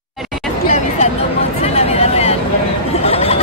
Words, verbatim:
Esclavizando mods en la vida real.